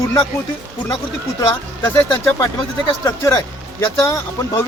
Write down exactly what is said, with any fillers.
पूर्णाकृती पूर्णाकृती पुतळा तसेच त्यांच्या पाठीमागचं जे काही स्ट्रक्चर आहे याचा आपण भव्य